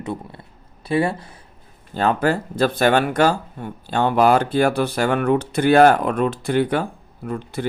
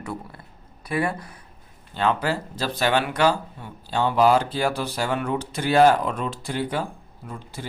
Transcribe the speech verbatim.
To है, ठीक है। यहाँ पे जब सेवन का यहाँ बाहर किया तो सेवन रूट थ्री आया और रूट थ्री का रूट थ्री